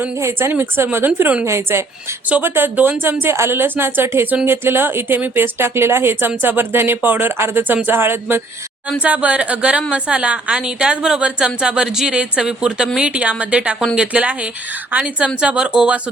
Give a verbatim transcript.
घ्यायचं आणि मिक्सरमधून फिरवून घ्यायचं आहे। सोबतच दोन चमचे आलं लसणाचं ठेचून घेतलेलं इथे मी पेस्ट टाकलेलं आहे, चमचाभर धने पावडर, अर्धा चमचा हळद, चमचाभर गरम मसाला आणि त्याचबरोबर चमचाभर जिरे, चवीपुरतं मीठ यामध्ये टाकून घेतलेलं आहे आणि चमचाभर ओवा